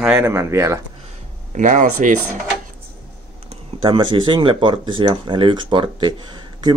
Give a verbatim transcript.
enemmän vielä. Nämä on siis tämmöisiä singleporttisia, eli yksi portti